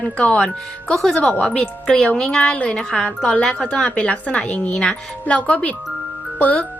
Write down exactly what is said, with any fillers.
ก่อนก็คือจะบอกว่าบิดเกลียวง่ายๆเลยนะคะตอนแรกเขาจะมาเป็นลักษณะอย่างนี้นะเราก็บิดปึ๊ก